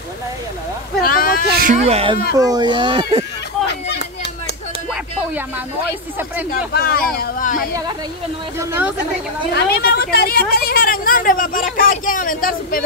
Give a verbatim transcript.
Pero como huevo ya. Huevo ya, mano. Hoy sí se prende. Vaya, vaya. María Garraíve no es. A mí me gustaría que dijeran nombre para cada quien aventar su pedazo.